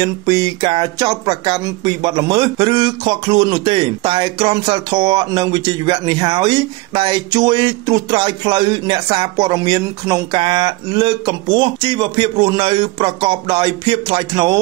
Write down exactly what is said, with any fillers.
nhân pi cả chótประกันปีบอดละมือหรือขอคลุนหนุเตแต่กรมสัลทอนังวิจัยเวทนิหายได้ช่วยตรวจตรายเพลย์เนซาปรมีนขนมกาเลิกกำปัวจีบเพียบรูนในประกอบโดยเพียบไทยโน